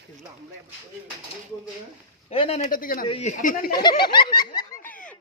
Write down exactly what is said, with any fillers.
এ না এটা থেকে না